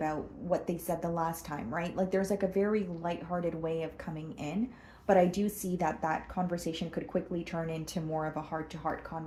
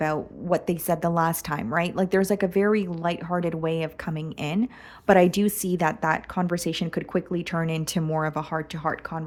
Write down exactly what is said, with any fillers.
about what they said the last time, right? Like there's like a very lighthearted way of coming in, but I do see that that conversation could quickly turn into more of a heart-to-heart conversation.